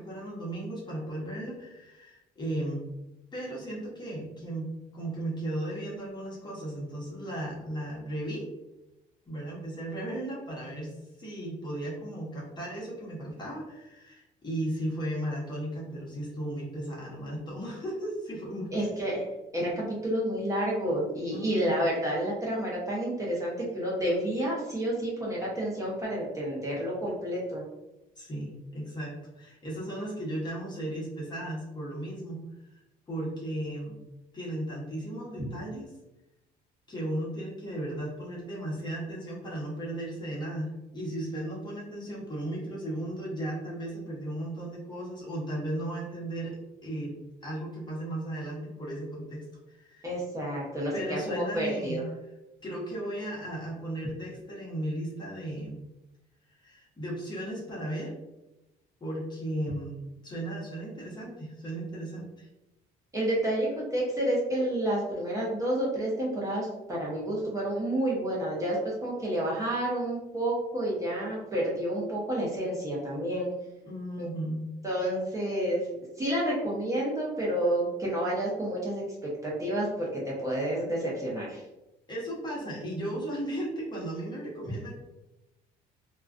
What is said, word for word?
fueran los domingos para poder verla. Em, pero siento que, que como que me quedó debiendo algunas cosas, entonces la, la reví, ¿verdad? Empecé a reverla para ver si podía como captar eso que me faltaba. Y sí fue maratónica, pero sí estuvo muy pesada la maratón. Sí fue mucho. Es que eran capítulos muy largos y, y Ujú. la verdad la trama era tan interesante que uno debía sí o sí poner atención para entenderlo completo. Sí, exacto. Esas son las que yo llamo series pesadas por lo mismo, porque tienen tantísimos detalles que uno tiene que de verdad poner demasiada atención para no perderse de nada. Y si usted no pone atención por un microsegundo, ya tal vez se perdió un montón de cosas o tal vez no va a entender eh, algo que pase más adelante por ese contexto. Exacto, uno se Pero queda como suena perdido. bien. Creo que voy a, a- a poner Dexter en mi lista de, de opciones para ver porque mm, suena, suena interesante, suena interesante. El detalle con Dexter es que las primeras dos o tres temporadas, para mi gusto, fueron muy buenas. Ya después como que le bajaron un poco y ya perdió un poco la esencia también. Ujú. Entonces, sí la recomiendo, pero que no vayas con muchas expectativas porque te puedes decepcionar. Eso pasa y yo usualmente cuando a mí me recomiendan